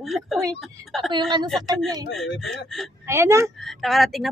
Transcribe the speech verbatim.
Uy, ako yung ano sa kanya eh. Ayan na, nakarating na